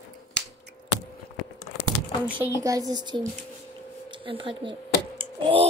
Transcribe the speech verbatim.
I'm gonna show you guys this too. I'm pregnant. Oh!